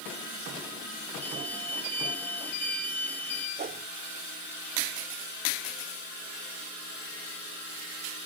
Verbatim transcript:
(no speech)